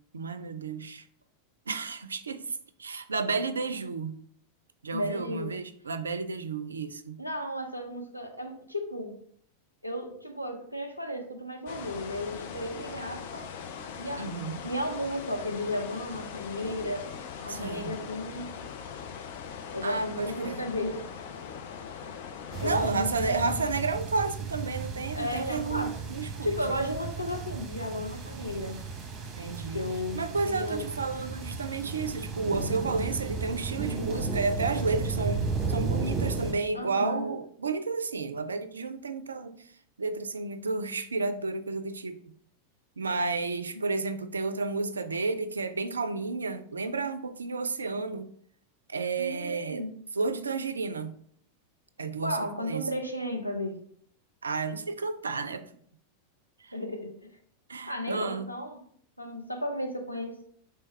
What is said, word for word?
Ai, meu Deus. Eu esqueci. La Belle de Jour. Já ouviu alguma Velho. vez? La Belle de Jour, isso. Não, essa música é tipo, eu, tipo, é porque eu já te falei, eu escuto mais ouvir. Eu, se eu escutar, já me Uhum. alonga, ele já é uma família, mas Sim. assim, eu gosto Ah, pode mais de crer. música dele. Não, Raça, Ne- Raça Negra é um clássico também, não tem, não tem É, é como clássico. não Tipo, eu escuta. gosto de músicas assim, de amor e família. Entendi. Eu, Mas, pois é, eu tô te eu, falando justamente isso. Tipo, o Seu Valença, ele tem um estilo de música e até as letras são, são bonitas também, aham. igual. Bonitas assim. La Belle de Jour não tem muita letra assim, muito inspiradora, coisa do tipo. Mas, por exemplo, tem outra música dele que é bem calminha, lembra um pouquinho o Oceano. É Hum, Flor de Tangerina, é do Alceu qual? Canta um Valença. trechinho aí pra ver. Ah, eu não sei cantar, né? Ah, nem muito, Ah, então, só só pra ver se eu conheço.